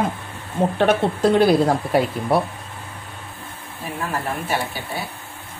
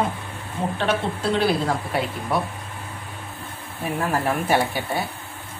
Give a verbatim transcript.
മുട്ടയുടെ കുത്തും കൂടി വരും നമുക്ക് കഴിക്കുമ്പോൾ. എണ്ണ നല്ലോണം തിളക്കട്ടെ.